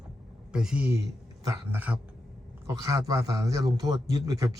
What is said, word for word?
ไปที่ศาลนะครับก็คาดว่าศาลจะลงโทษยึดใบขับขี่